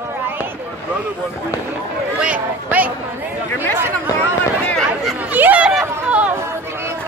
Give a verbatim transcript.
Right? Wait, wait. You're missing them all over there. Beautiful.